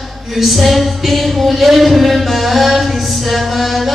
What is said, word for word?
يسبح له ما في السماوات